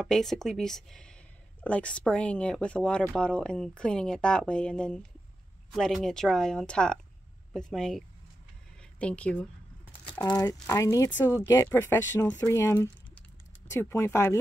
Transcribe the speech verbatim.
basically be like spraying it with a water bottle and cleaning it that way, and then letting it dry on top with my thank you. Uh, I need to get professional three M two point five